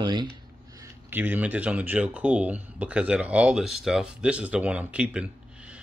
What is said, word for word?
Give you the mintage on the Joe Cool because out of all this stuff, this is the one I'm keeping.